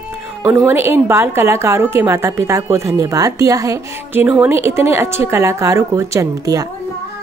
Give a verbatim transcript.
उन्होंने इन बाल कलाकारों के माता पिता को धन्यवाद दिया है जिन्होंने इतने अच्छे कलाकारों को जन्म दिया।